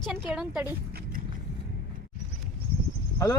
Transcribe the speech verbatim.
Question ಕೇಳೋಣ ತಡಿ. Hello